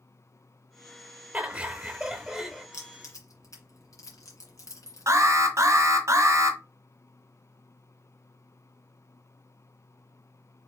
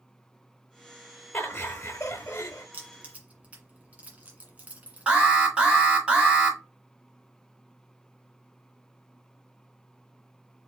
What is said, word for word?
(no speech)